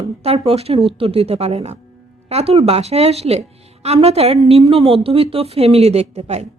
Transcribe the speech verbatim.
তার প্রশ্নের উত্তর দিতে পারে না। রাতুল বাসায় আসলে আমরা তার নিম্ন মধ্যবিত্ত ফ্যামিলি দেখতে পাই।